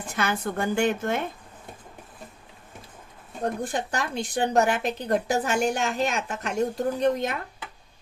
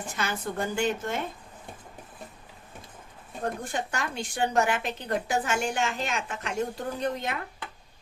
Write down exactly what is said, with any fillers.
छान सुगंध येतोय. बघू शकता मिश्रण बऱ्यापैकी घट्ट झालेलं आहे. आता खाली उतरून घेऊया.